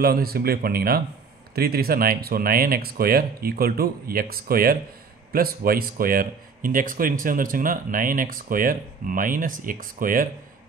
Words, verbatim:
இதெல்லாம் வந்து சிம்பிளை பண்ணிங்கன்னா three three sir nine. So nine X square equal to X square plus Y square. இந்த X square inside வந்துருச்சுங்கன்னா nine X square minus X square